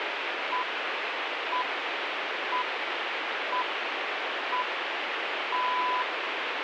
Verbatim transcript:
(no speech)